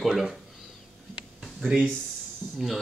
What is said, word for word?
Color. Gris. No.